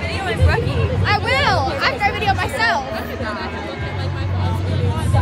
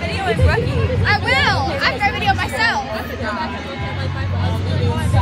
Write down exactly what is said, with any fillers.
Videoing Brookie. I will. I'm gonna video myself.